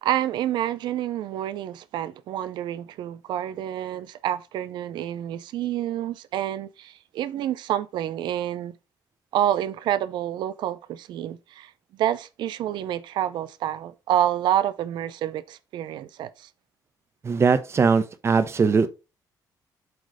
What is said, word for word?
I'm imagining mornings spent wandering through gardens, afternoon in museums, and evening sampling in all incredible local cuisine. That's usually my travel style. A lot of immersive experiences. That sounds absolute